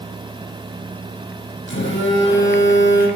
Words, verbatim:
(no speech)